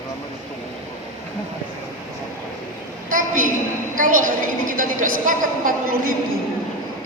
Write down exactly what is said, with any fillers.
Tapi kalau hari ini kita tidak sepakat empat puluh ribu,